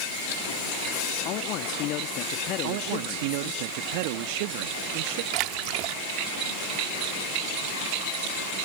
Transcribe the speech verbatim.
All at once, he noticed that Geppetto All was at once, he noticed that Geppetto was shivering and shivering.